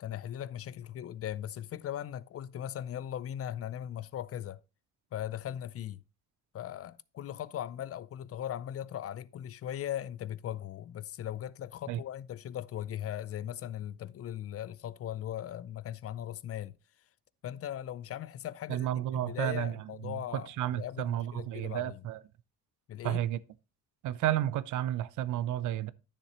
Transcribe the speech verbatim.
كان هيحل لك مشاكل كتير قدام. بس الفكرة بقى انك قلت مثلا يلا بينا احنا هنعمل مشروع كذا، فدخلنا فيه. فكل خطوة عمال او كل تغير عمال يطرأ عليك كل شوية انت بتواجهه. بس لو جات لك ايوه. خطوة انت مش هتقدر تواجهها، زي مثلا اللي انت بتقول ال- الخطوة اللي هو ما كانش معانا راس مال، فانت لو مش عامل حساب حاجة زي دي من الموضوع فعلا البداية يعني ما الموضوع كنتش عامل حساب هيقابلك موضوع مشكلة كبيرة زي ده. بعدين. ف- صحيح بالايه؟ جدا. فعلا ما كنتش عامل حساب موضوع زي ده.